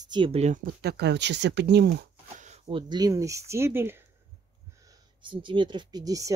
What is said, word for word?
стебли. Вот такая вот. Сейчас я подниму. Вот длинный стебель. Сантиметров пятьдесят.